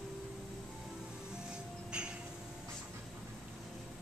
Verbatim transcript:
(no speech)